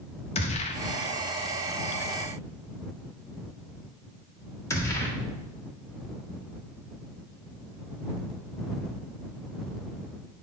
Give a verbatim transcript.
(no speech)